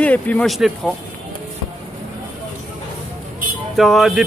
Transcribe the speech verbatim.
Et puis moi je les prends. T'auras des